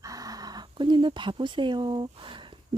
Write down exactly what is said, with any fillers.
꾸니는 봐보세요.